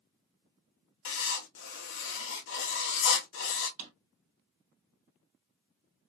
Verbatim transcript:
(no speech)